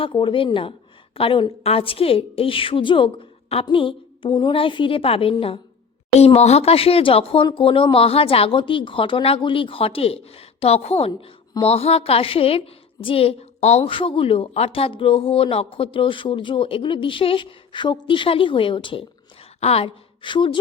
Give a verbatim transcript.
করবেন না, কারণ আজকের এই সুযোগ আপনি পুনরায় ফিরে পাবেন না। এই মহাকাশে যখন কোনো মহাজাগতিক ঘটনাগুলি ঘটে তখন মহাকাশের যে অংশগুলো অর্থাৎ গ্রহ, নক্ষত্র, সূর্য এগুলো বিশেষ শক্তিশালী হয়ে ওঠে। আর সূর্য